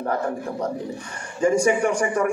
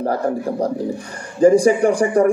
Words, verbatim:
datang di tempat ini. Jadi sektor-sektor